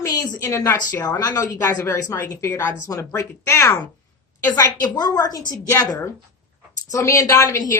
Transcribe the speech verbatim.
means in a nutshell, and I know you guys are very smart, you can figure it out, I just want to break it down. It's like if we're working together, so me and Donovan here,